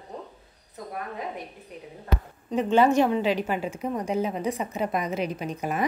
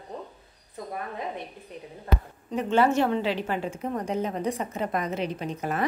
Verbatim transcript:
இருக்கும். ஸோ வாங்க அதை எப்படி செய்கிறதுன்னு பார்க்கலாம். இந்த குலாப் ஜாமுன் ரெடி பண்ணுறதுக்கு முதல்ல வந்து சர்க்கரை பாகு ரெடி பண்ணிக்கலாம்.